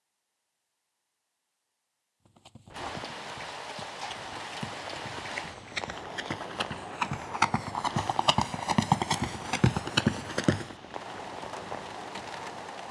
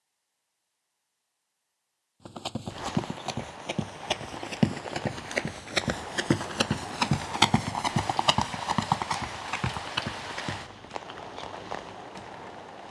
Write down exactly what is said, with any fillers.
(no speech)